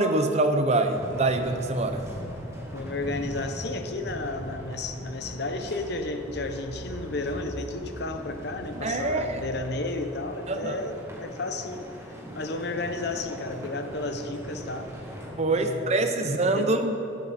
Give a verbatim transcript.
ônibus para o Uruguai, daí quando você mora? Vamos organizar assim, aqui na, na, minha, na minha cidade é cheia de, de argentino no verão, eles vêm tudo de carro para cá, né? Passar é. veraneio e tal, uhum. é, é fácil. Mas vamos me organizar assim, cara, obrigado pelas dicas, tá? Pois, precisando,